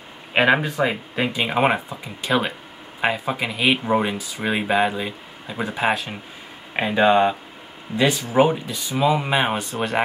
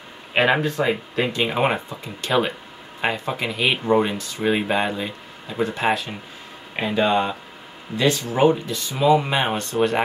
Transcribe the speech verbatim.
And I'm just like thinking, I want to fucking kill it. I fucking hate rodents really badly, like with a passion. And uh, this rodent, this small mouse was actually